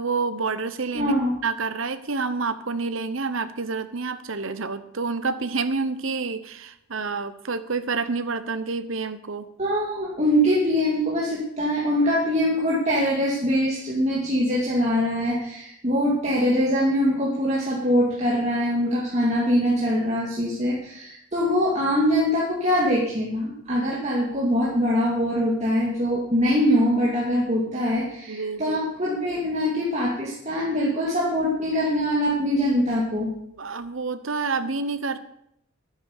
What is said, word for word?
वो बॉर्डर से लेने को हम्म। मना कर रहा है कि हम आपको नहीं लेंगे, हमें आपकी जरूरत नहीं है, आप चले जाओ। तो उनका पीएम ही उनकी अ, फ- कोई फर्क नहीं पड़ता उनके पीएम को। हाँ, उनके पीएम को बस इतना है, उनका पीएम खुद टेररिस्ट बेस्ड में चीजें चला रहा है। वो टेररिज्म में उनको पूरा सपोर्ट कर रहा है, उनका खाना पीना चल रहा है उसी से। तो वो आम जनता को क्या देखेगा? अगर कल को बहुत बड़ा वॉर होता है, जो नहीं हो बट अगर होता है, जी तो जी। आप खुद देखना कि पाकिस्तान बिल्कुल सपोर्ट नहीं करने वाला अपनी जनता को। अब वो तो अभी नहीं कर